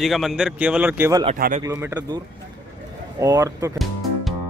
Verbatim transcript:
जी का मंदिर केवल और केवल अठारह किलोमीटर दूर। और तो